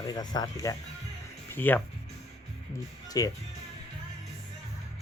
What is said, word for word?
เอกสารอีกแล้วเพียบยี่สิบเจ็ด